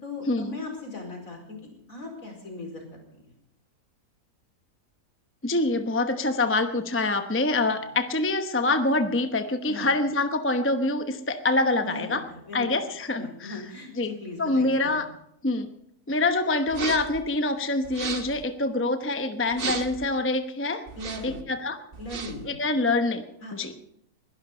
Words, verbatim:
अ, हुँ। मैं आपसे जानना चाहती हूँ कि आप कैसे मेज़र करती हैं? जी, ये बहुत अच्छा सवाल पूछा है आपने। अ, एक्चुअली ये सवाल बहुत डीप है क्योंकि हर हुँ। इंसान का पॉइंट ऑफ व्यू इस पे अलग-अलग आएगा, अलग है, आई बिल्कुल गेस। सही। जी, जी, प्लीज़ तो बताइए। मेरा हुँ, मेरा जो पॉइंट ऑफ व्यू है आपने तीन ऑप्शंस दिए मुझे, एक तो ग्रोथ है, एक बैंक बैलेंस है और एक है एक लर्निंग, क्या था? लर्निंग। एक है लर्निंग। हाँ, जी।